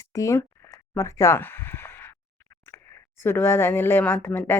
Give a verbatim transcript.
sixteen marka soo dhawaada in ilaa maanta mandha